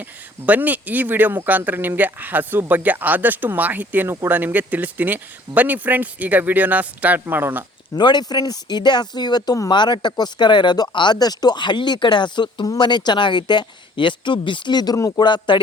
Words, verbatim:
ಬನ್ನಿ ಈ ವಿಡಿಯೋ ಮುಖಾಂತರ ನಿಮಗೆ ಹಸು ಬಗ್ಗೆ ಆದಷ್ಟು ಮಾಹಿತಿಯನ್ನು ಕೂಡ ನಿಮಗೆ ತಿಳಿಸ್ತೀನಿ. ಬನ್ನಿ ಫ್ರೆಂಡ್ಸ್, ಈಗ ವಿಡಿಯೋನ ಸ್ಟಾರ್ಟ್ ಮಾಡೋಣ. ನೋಡಿ ಫ್ರೆಂಡ್ಸ್, ಇದೇ ಹಸು ಇವತ್ತು ಮಾರಾಟಕ್ಕೋಸ್ಕರ ಇರೋದು. ಆದಷ್ಟು ಹಳ್ಳಿ ಕಡೆ ಹಸು ತುಂಬಾ ಚೆನ್ನಾಗೈತೆ. ಎಷ್ಟು ಬಿಸಿಲಿದ್ರೂ ಕೂಡ ತಡಿ